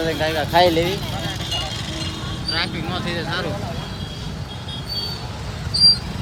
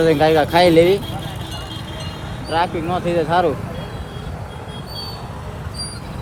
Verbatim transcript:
ખાઈ લેવી, ટ્રાફિક ન થઈ જાય સારું.